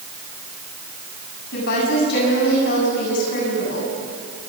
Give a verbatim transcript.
Advice is generally held to be discreditable.